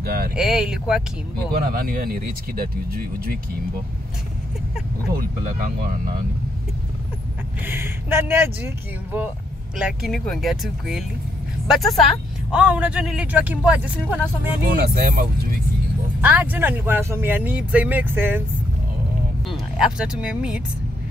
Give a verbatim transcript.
gari. Eh, ilikuwa Kimbo. Nilikuwa nadhani wewe ni rich kid that ujui ujui Kimbo. Uko ulipeleka ngwa na nani? Nani ajui Kimbo, lakini kuongea tu kweli. But sasa, oh unajua nilijua Kimbo aje, si nilikuwa nasomea nini? Unasema ujui Kimbo. Ah, jana nilikuwa nasomea nini? It makes sense. Oh. Mm, after to me meet,